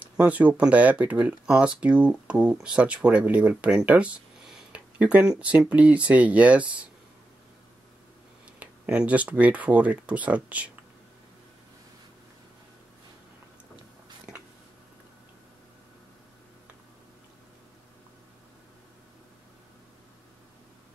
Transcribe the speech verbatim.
Once you open the app, it will ask you to search for available printers. You can simply say yes and just wait for it to search.